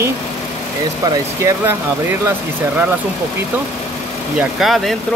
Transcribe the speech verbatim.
es para izquierda, abrirlas y cerrarlas un poquito. Y acá adentro